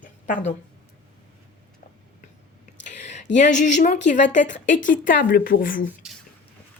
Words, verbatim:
Pardon. Il y a un jugement qui va être équitable pour vous.